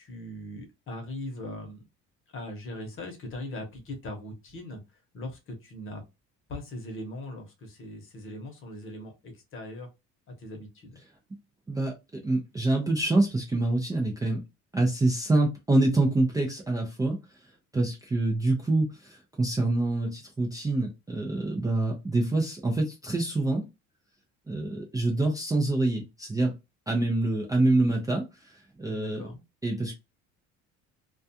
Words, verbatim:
tu arrives, hem, à gérer ça? Est-ce que tu arrives à appliquer ta routine lorsque tu n'as pas ces éléments, lorsque ces ces éléments sont des éléments extérieurs à tes habitudes? Bah, heu, mmh, j'ai un peu de chance parce que ma routine, elle est quand même assez simple en étant complexe à la fois. Parce que du coup, concernant ma petite routine, heu, bah, des fois c en fait, très souvent, heu, je dors sans oreiller. C'est-à-dire à même le à même le matin, heu D'accord. et parce